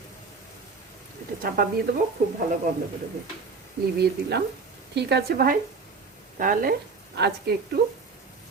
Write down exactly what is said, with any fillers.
এটা চাপা দিয়ে দেবো, খুব ভালো গন্ধ বেরোবে। নিভিয়ে দিলাম। ঠিক আছে ভাই, তাহলে আজকে একটু